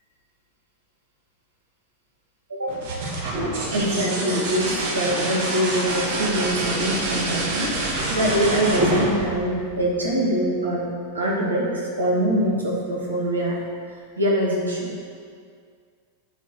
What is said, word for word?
Exactly, it's the only like I doesn't have a childhood or heartbreaks or moments of profound rea- realization.